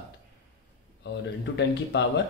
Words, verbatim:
और into ten की power